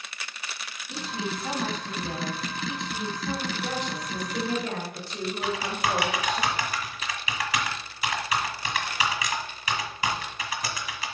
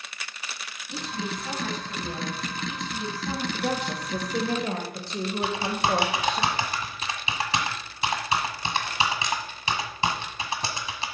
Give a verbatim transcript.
It feels so much bigger. It feels so much precious to sing again the two who have come so much.